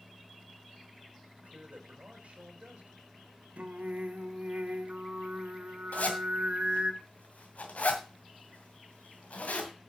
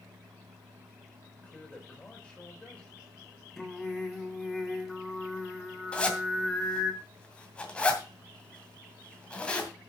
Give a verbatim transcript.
Clear the Bernard Shaw does.